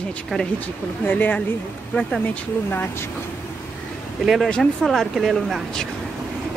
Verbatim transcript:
Gente, o cara é ridículo. Ele é ali completamente lunático. Ele é, já me falaram que ele é lunático.